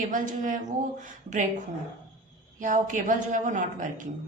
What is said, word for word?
Cable जो है वो ब्रेक हो या वो केबल जो है वो नॉट वर्किंग।